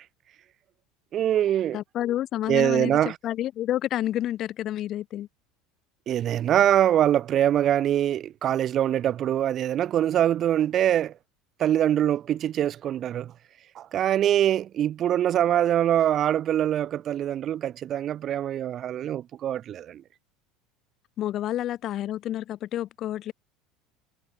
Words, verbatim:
హ్మ్. తప్పదు. సమాధానం అనేది ఏదైనా చెప్పాలి. ఏదో ఒకటి అనుకునుంటారు కదా మీరైతే. ఏదైనా వాళ్ళ ప్రేమ గాని, కాలేజీలో ఉండేటప్పుడు అదేదైనా కొనసాగుతూ ఉంటే తల్లిదండ్రులను ఒప్పించి చేసుకుంటారు. కానీ ఇప్పుడున్న సమాజంలో ఆడపిల్లల యొక్క తల్లిదండ్రులు ఖచ్చితంగా ప్రేమ వివాహాలని ఒప్పుకోవట్లేదండి. మగవాళ్ళు అలా తయారవుతున్నారు కాబట్టి ఒప్పుకోవట్లేదు.